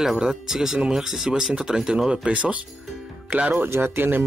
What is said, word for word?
La verdad sigue siendo muy accesible, ciento treinta y nueve pesos. Claro, ya tiene